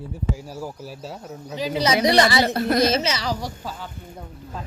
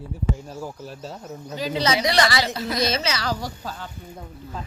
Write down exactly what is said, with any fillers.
final గా ఒక లడ్డా రెండు లడ్డులు ఏం లే